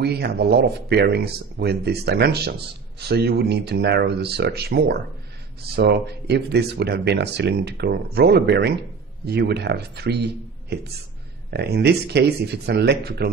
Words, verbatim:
We have a lot of bearings with these dimensions, so you would need to narrow the search more. So if this would have been a cylindrical roller bearing, you would have three hits. Uh, in this case, if it's an electrical